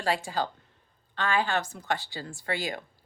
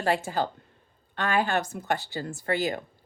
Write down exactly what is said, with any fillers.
I'd like to help. I have some questions for you.